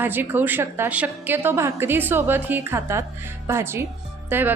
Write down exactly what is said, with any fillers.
भाजी खाऊ शकता. शक्यतो भाकरीसोबत ही खातात भाजी. तर